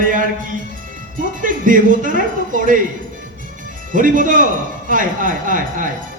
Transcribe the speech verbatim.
আর কি প্রত্যেক দেবতারাই তো করে। হরিপদ আয় আয় আয় আয়।